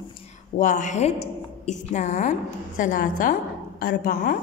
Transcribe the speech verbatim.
واحد اثنان ثلاثة أربعة